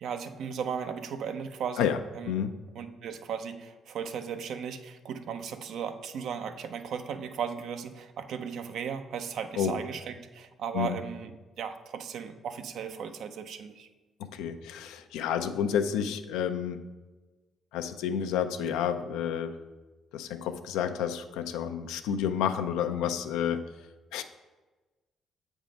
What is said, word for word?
Ja, also ich habe im Sommer mein Abitur beendet Ah quasi, ja, ähm, mhm. und bin jetzt quasi Vollzeit selbstständig. Gut, man muss dazu dazu sagen, ak ich habe mein Kreuzband mir quasi gerissen. Aktuell bin ich auf Reha, heißt halt nicht so Oh. eingeschränkt, aber, Mhm. ähm, ja, trotzdem offiziell Vollzeit selbstständig. Okay. Ja, also grundsätzlich, ähm, hast jetzt eben gesagt, so ja, äh, dass dein Kopf gesagt hat, du kannst ja auch 'n Studium machen oder irgendwas, äh